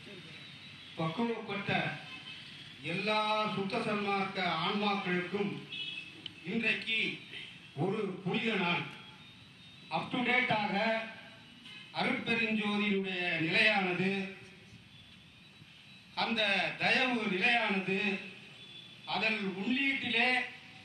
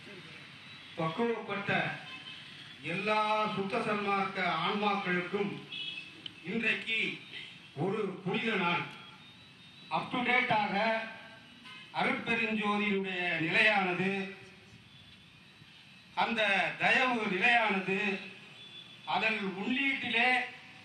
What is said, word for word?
பக்குவப்பட்ட எல்லா சுத்த சன்மார்க்க ஆன்மாக்களுக்கும் இன்றைக்கு ஒரு புனித நாள். அப் டு டேட்டாக அருட்பெருஞ்சோதியினுடைய நிலையானது, அந்த தயவு நிலையானது, அதன் உள்ளீட்டிலே